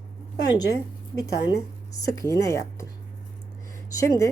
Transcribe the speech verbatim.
Önce bir tane sık iğne yaptım. Şimdi